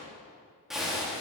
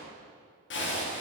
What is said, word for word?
(no speech)